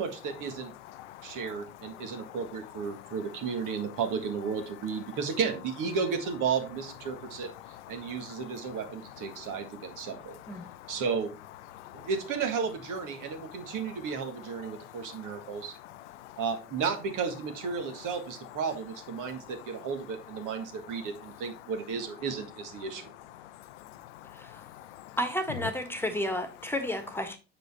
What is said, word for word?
much that isn't shared and isn't appropriate for, for the community and the public and the world to read, because again, the ego gets involved, misinterprets it, and uses it as a weapon to take sides against somebody. Mm. So it's been a hell of a journey, and it will continue to be a hell of a journey with the Course in Miracles. Uh, not because the material itself is the problem, it's the minds that get a hold of it and the minds that read it and think what it is or isn't is the issue. I have another trivia trivia question.